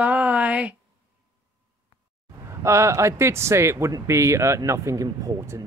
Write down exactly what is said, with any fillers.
Bye. Uh, I did say it wouldn't be uh, nothing important.